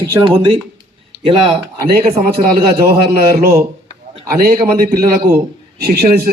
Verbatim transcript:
శిక్షణ పొంది ఇలా అనేక సంవత్సరాలుగా జవహర్ నగర్లో అనేక మంది పిల్లలకు శిక్షణ